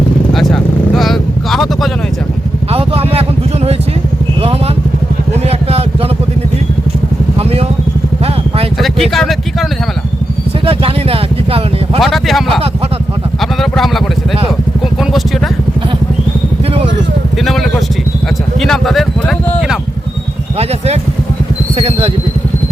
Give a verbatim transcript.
আচ্ছা, তো আহত কজন হয়েছে এখন? আহত আমরা এখন দুজন হয়েছি। রহমান উনি একটা জনপ্রতিনিধি, আমিও। হ্যাঁ, আচ্ছা, কি কারণে কি কারণে ঝামেলা সেটা জানি না, কি কারণে হঠাৎই হামলা, হঠাৎ হঠাৎ আপনাদের উপর হামলা করেছে, তাই তো? কোন গোষ্ঠী ওটা? তৃণমূলের গোষ্ঠী। তৃণমূলের গোষ্ঠী, আচ্ছা। কি নাম তাদের বললেন? কি নাম? রাজা শেখ, সেকেন্ড রাজীব।